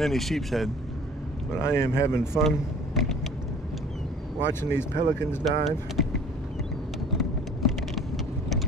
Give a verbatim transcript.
any sheep's head, but I am having fun watching these pelicans dive.